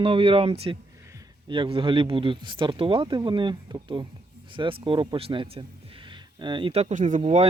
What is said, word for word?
новій рамці, як взагалі будуть стартувати вони, тобто все скоро почнеться. І також не забуваємо